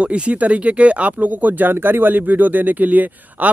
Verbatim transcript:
तो इसी तरीके के आप लोगों को जानकारी वाली वीडियो देने के लिए आप